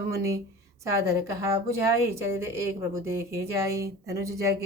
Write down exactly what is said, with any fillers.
मुनि सादर कहा बुझाई, चरित एक प्रभु देखे जाई। धनुष जग